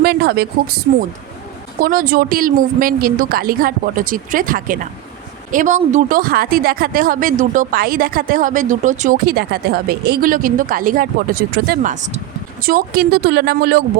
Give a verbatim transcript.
Movement হবে খুব smooth, কোনো জটিল মুভমেন্ট কিন্তু কালীঘাট পটচিত্রে থাকে না। এবং দুটো হাতই দেখাতে হবে, দুটো পাই দেখাতে হবে, দুটো চোখই দেখাতে হবে, এইগুলো কিন্তু কালীঘাট পটচিত্রতে মাস্ট। চোখ কিন্তু তুলনামূলক